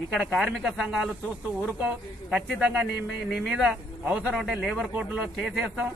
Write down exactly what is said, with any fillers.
ఇక్కడ కార్మిక సంఘాలు చూస్తూ ఊరుకో, ఖచ్చితంగా నీ నీ మీద అవసరం ఉంటే లేబర్ కోర్టులో కేసేస్తాం.